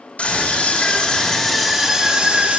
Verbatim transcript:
(no speech)